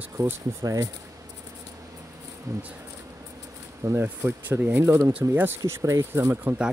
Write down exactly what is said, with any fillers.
kostenfrei. Und dann erfolgt schon die Einladung zum Erstgespräch, da haben wir Kontakt.